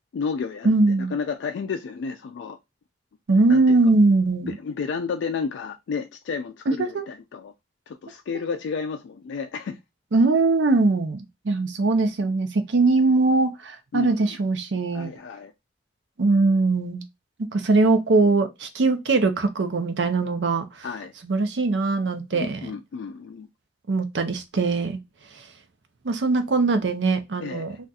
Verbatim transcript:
農業やうってなかん。なか大変ですよね。その、うなんていうの、ベ、ん。ベランダでなんかね、ちっちゃいもの作るみたいと、ちょっとスケールが違いますもんね。うん。いや、そうですよね。責任もうあるでしん。ょうはいし、はい。うん。なんかそれをこう、引き受ける覚悟みたいなのがはい。素晴らしいなぁなんうんうてんうんうん。思ったりして、まあそんなこんなでね、あえの、え。